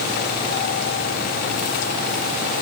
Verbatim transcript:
(no speech)